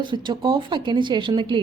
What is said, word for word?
switch ഒക്കെ of ആക്കിയതിന് ശേഷം ഒന്ന് ക്ലീൻ